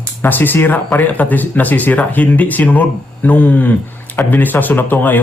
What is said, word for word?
nasisira pa rin at nasisira, hindi sinunod nung administrasyon na to ngayon.